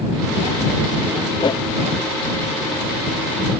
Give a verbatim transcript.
(no speech)